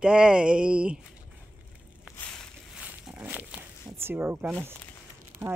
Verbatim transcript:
day. All right, let's see where we're gonna